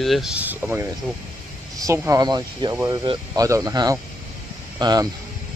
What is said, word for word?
This, I'm not gonna get it all. Somehow I managed to get away with it. I don't know how. Um,